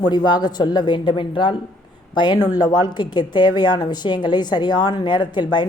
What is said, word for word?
முடிவாக சொல்ல வேண்டுமென்றால், பயனுள்ள வாழ்க்கைக்கு தேவையான விஷயங்களை சரியான நேரத்தில் பயன்